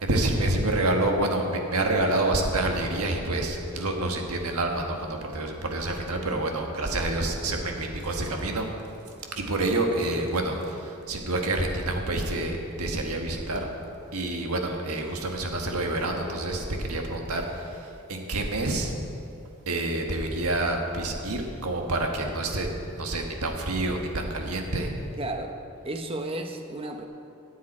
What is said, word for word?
Es decir, Messi me regaló, bueno, me, me ha regalado bastantes alegrías y pues lo, lo sentí en el alma, ¿no? Cuando perdió, perdió ese final, pero bueno, gracias a Dios se reivindicó ese camino. Y por ello, eh, bueno, sin duda que Argentina es un país que desearía visitar. Y bueno, eh, justo mencionaste lo de verano, entonces te quería preguntar, ¿en qué mes eh, debería ir como para que no esté, no sé, ni tan frío ni tan caliente? Claro, eso es una,